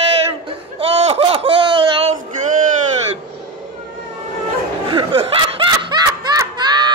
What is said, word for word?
Oh, that was good.